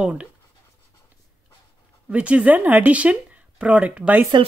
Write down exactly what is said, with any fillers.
which is an addition product. Bisulfite